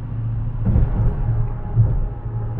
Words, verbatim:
(no speech)